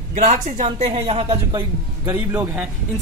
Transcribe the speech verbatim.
ग्राहक से जानते हैं यहाँ का जो कोई गरीब लोग हैं